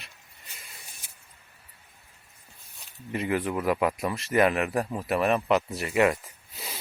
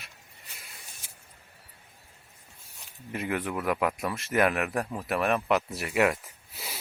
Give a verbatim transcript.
Bir gözü burada patlamış. Diğerleri de muhtemelen patlayacak. Evet.